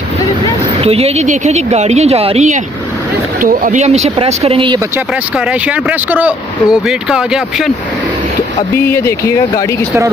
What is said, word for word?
तो ये जी देखिए जी गाड़ियाँ जा रही हैं, तो अभी हम इसे प्रेस करेंगे। ये बच्चा प्रेस कर रहा है, शैन प्रेस करो, वो वेट का आ गया ऑप्शन। तो अभी ये देखिएगा गाड़ी किस तरह